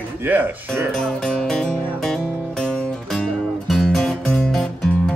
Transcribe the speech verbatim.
Yeah, sure.